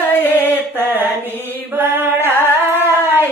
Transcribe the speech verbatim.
तनी बड़ा